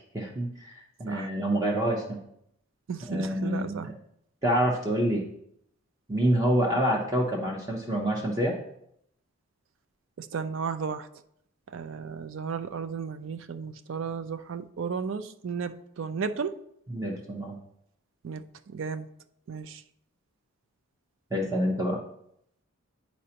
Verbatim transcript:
يا أخي آآ لو ما غيّروهاش يعني. لأ صح. آآ تعرف تقول لي مين هو أبعد كوكب عن الشمس في المجموعة الشمسية؟ استنى واحدة واحدة. آآ زهرة، الأرض، المريخ، المشتري، زحل، أورانوس، نبتون. نبتون؟ نبتون آه. نبتون جامد، ماشي. اسأل أنت بقى.